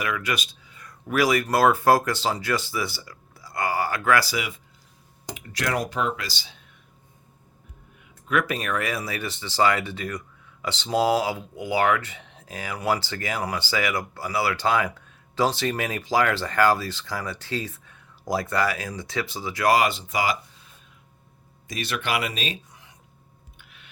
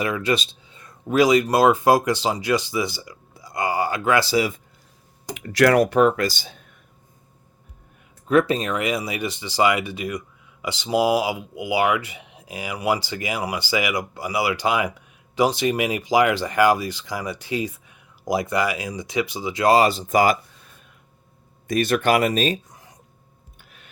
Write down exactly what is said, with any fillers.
that are just really more focused on just this uh, aggressive general purpose gripping area, and they just decide to do a small, a large, and once again, I'm going to say it a, another time, don't see many pliers that have these kind of teeth like that in the tips of the jaws, and thought these are kind of neat.